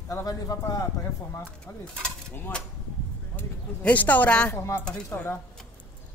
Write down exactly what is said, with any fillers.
Ela vai levar pra, pra reformar. Olha isso. Vamos lá. Olha que coisa. Restaurar. Pra reformar, pra restaurar.